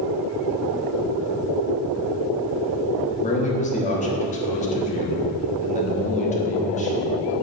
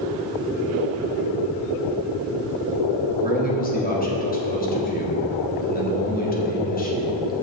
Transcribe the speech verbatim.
Rarely was the object exposed to view, and then only to the initiated.